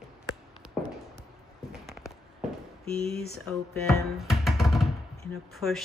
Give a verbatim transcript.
These open in a push